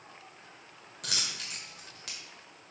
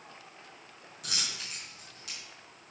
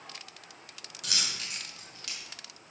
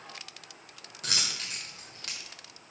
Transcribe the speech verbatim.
(no speech)